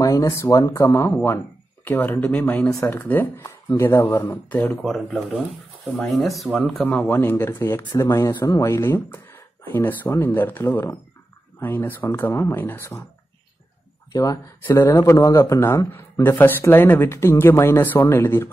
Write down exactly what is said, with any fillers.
Minus one comma one ஓகேவா, ரெண்டுமே மைனஸாக இருக்குது, இங்கே தான் வரணும், தேர்ட் குவாட்ரண்ட்டில் வரும். So minus one comma one எங்கே இருக்குது, எக்ஸில் மைனஸ் ஒன், ஒய்லையும் மைனஸ் ஒன் இந்த இடத்துல வரும், minus one comma minus one ஓகேவா. சிலர் என்ன பண்ணுவாங்க அப்படின்னா இந்த ஃபர்ஸ்ட் லைனை விட்டுட்டு இங்கே மைனஸ் ஒன் எழுதியிருப்பாங்க.